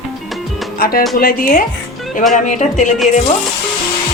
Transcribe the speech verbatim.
আটার গোলায় দিয়ে এবার আমি এটা তেলে দিয়ে দেবো।